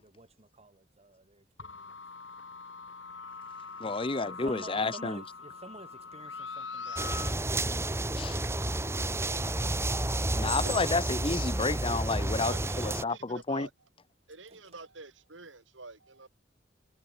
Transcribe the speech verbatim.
their whatchamacallits, uh, their experience. Well, all you gotta do is ask them. If someone is experiencing something bad. Nah, I feel like that's an easy breakdown, like without the philosophical point. It ain't even about their experience, like, you know.